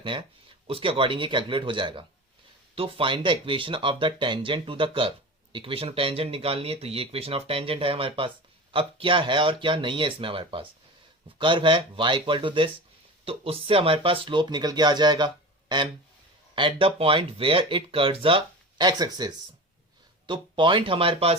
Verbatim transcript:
हैं उसके अकॉर्डिंग ये कैलकुलेट हो जाएगा। तो find the equation of the tangent to the curve, equation of tangent निकालनी है, तो ये इक्वेशन ऑफ टेंजेंट है हमारे पास। अब क्या है और क्या नहीं है इसमें, हमारे पास कर्व है y इक्वल टू दिस, तो उससे हमारे पास स्लोप निकल के आ जाएगा m at the point where it cuts the x axis. तो पॉइंट हमारे पास